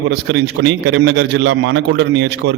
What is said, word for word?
పురస్కరించుకొని కరీంనగర్ జిల్లా మానకొండూరు నియోజకవర్గం